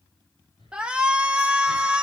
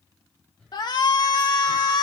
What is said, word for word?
(no speech)